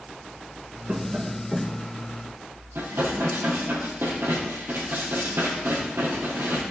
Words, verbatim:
(no speech)